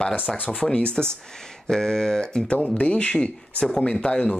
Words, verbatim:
para saxofonistas. Então deixe seu comentário no